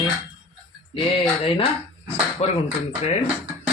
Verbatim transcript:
ఏదైనా సూపర్గా ఉంటుంది ఫ్రెండ్స్.